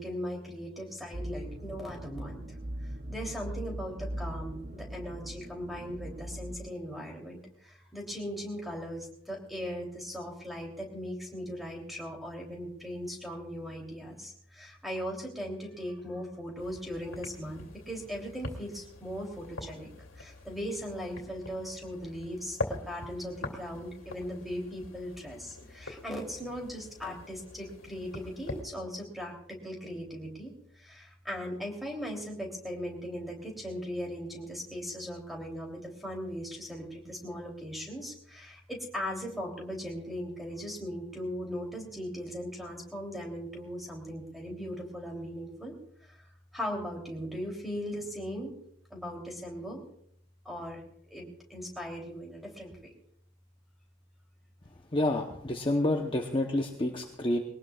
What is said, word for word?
in my creative side like no other month. There's something about the calm, the energy combined with the sensory environment, the changing colors, the air, the soft light that makes me to write, draw, or even brainstorm new ideas. I also tend to take more photos during this month because everything feels more photogenic. The way sunlight filters through the leaves, the patterns of the ground, even the way people dress. And it's not just artistic creativity, it's also practical creativity. And I find myself experimenting in the kitchen, rearranging the spaces or coming up with the fun ways to celebrate the small occasions. It's as if October gently encourages me to notice details and transform them into something very beautiful or meaningful. How about you? Do you feel the same about December or it inspired you in a different way? Yeah, December definitely speaks great